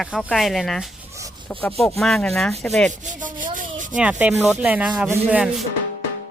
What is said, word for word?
เข้าใกล้เลยนะสกปรกมากเลยนะเชเบตเนี่ยเต็มรถเลยนะคะเพื่อนๆ